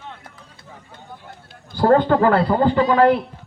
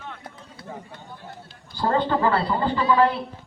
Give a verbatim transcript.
সমস্ত কোনায় সমস্ত কোনায়